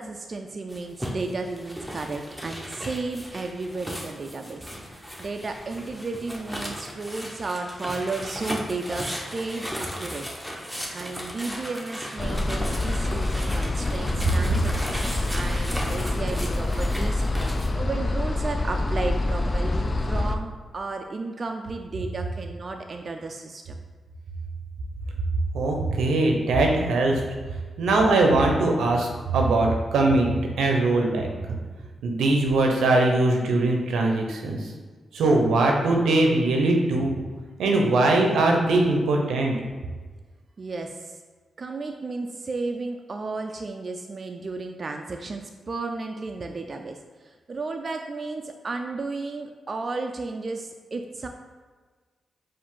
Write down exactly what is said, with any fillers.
Consistency means data remains correct and same everywhere in the database. Data integrity means rules are followed so data stays accurate. And D B M S maintains distribution constraints, standards and A P I properties. When rules are applied properly, wrong or incomplete data cannot enter the system. Okay, that helps. Now I want to ask about commit and rollback. These words are used during transactions. So what do they really do and why are they important? Yes, commit means saving all changes made during transactions permanently in the database. Rollback means undoing all changes if